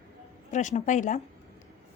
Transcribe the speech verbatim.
प्रश्न पहिला,